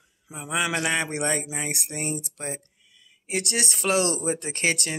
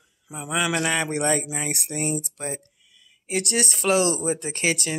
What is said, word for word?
My mom and I, we like nice things, but it just flowed with the kitchen.